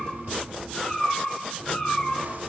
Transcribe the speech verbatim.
(no speech)